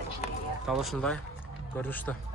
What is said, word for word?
Дал ушундай көрүнүштө.